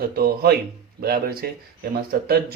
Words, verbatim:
થતો હોય, બરાબર છે. એમાં સતત